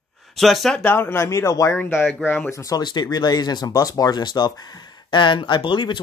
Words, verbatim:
So I sat down and I made a wiring diagram with some solid state relays and some bus bars and stuff. And I believe it's